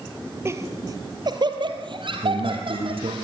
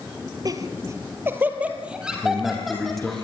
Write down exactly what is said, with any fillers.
Enak tuh.